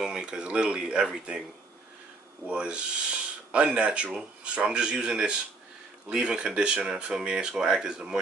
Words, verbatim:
because literally everything was unnatural. So I'm just using this leave-in conditioner, feel me? It's gonna act as the moisturizer.